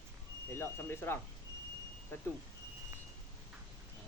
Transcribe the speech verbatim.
Elak sambil serang. Satu.